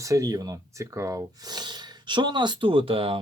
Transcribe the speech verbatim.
Все рівно, цікаво. Що у нас тут?